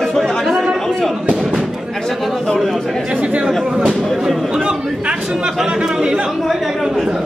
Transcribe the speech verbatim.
एक्सनमा कलाकार आउने हैन